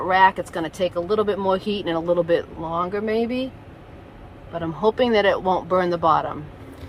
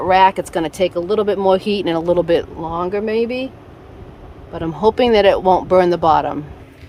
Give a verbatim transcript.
rack, it's going to take a little bit more heat and a little bit longer maybe, but I'm hoping that it won't burn the bottom.